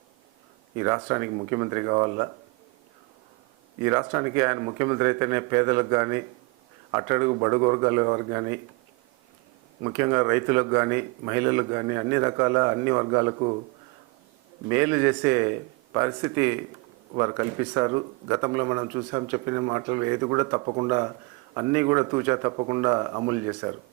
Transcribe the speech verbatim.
ఈ రాష్ట్రానికి ముఖ్యమంత్రి కావాలా, ఈ రాష్ట్రానికి ఆయన ముఖ్యమంత్రి అయితేనే పేదలకు కానీ అట్టడుగు బడుగు వర్గాల వారికి కానీ ముఖ్యంగా రైతులకు కానీ మహిళలకు కానీ అన్ని రకాల అన్ని వర్గాలకు మేలు చేసే పరిస్థితి వారు కల్పిస్తారు. గతంలో మనం చూసాం, చెప్పిన మాటలు ఏది కూడా తప్పకుండా అన్నీ కూడా తూచా తప్పకుండా అమలు చేశారు.